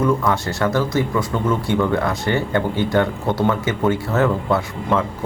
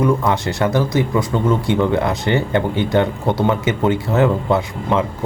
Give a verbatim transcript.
গুলো আসে সাধারণত এই প্রশ্নগুলো কিভাবে আসে এবং এটার কত মার্কের পরীক্ষা হয় এবং পাস মার্ক